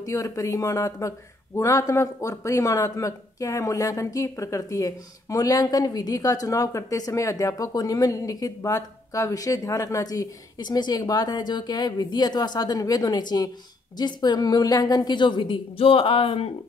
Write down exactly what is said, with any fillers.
और परिमाणात्मक, गुणात्मक और परिमाणात्मक क्या है? मूल्यांकन की प्रकृति है। मूल्यांकन विधि का चुनाव करते समय अध्यापक को निम्नलिखित बात का विशेष ध्यान रखना चाहिए। इसमें से एक बात है जो क्या है, विधि अथवा साधन वेद होने चाहिए। जिस मूल्यांकन की जो विधि, जो